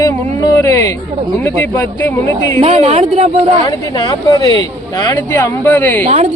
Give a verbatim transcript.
முன்னூறு முன்னூத்தி பத்து முன்னூத்தி நானூத்தி நாற்பது நானூத்தி நாற்பது நானூத்தி ஐம்பது